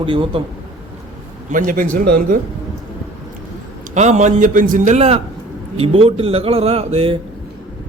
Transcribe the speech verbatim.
Di motong manja pensil dan ke ah manja pensil della di botol la color de